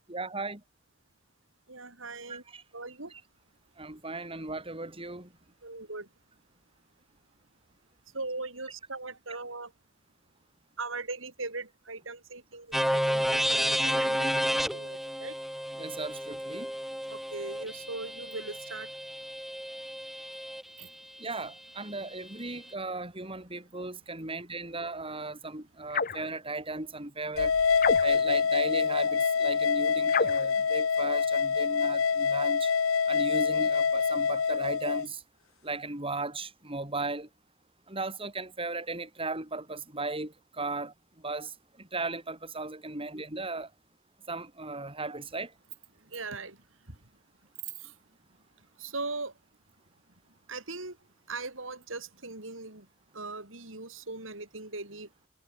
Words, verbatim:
Yeah, hi. Yeah, hi. How are you? I'm fine. And what about you? I'm good. So you start uh, our daily favorite items eating right? Yes, absolutely. Okay, you so you will start. Yeah, and uh, every uh, human peoples can maintain the uh, some uh, favorite items and favorite uh, like daily habits like in eating uh, breakfast and dinner and lunch and using uh, pa- some particular items like in watch, mobile, and also can favorite any travel purpose bike, car, bus. In traveling purpose also can maintain the some uh, habits, right? Yeah, right. So I think I was just thinking uh, we use so many things daily